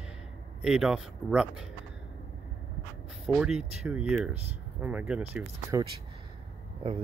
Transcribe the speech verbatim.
Adolph Rupp. forty-two years. Oh my goodness, he was the coach